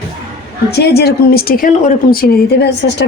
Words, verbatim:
যে যেরকম মিষ্টি খান ওরকম চিনি দিতে চেষ্টা